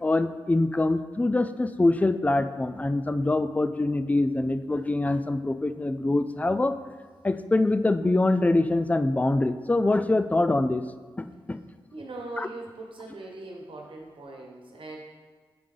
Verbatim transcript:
earn income through just a social platform, and some job opportunities and networking and some professional growths have a expand with the beyond traditions and boundaries. So what's your thought on this? You know, you've put some really important points, and